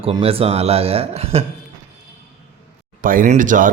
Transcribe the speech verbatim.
కొమ్మేసాం అలాగా పైనుండి జారు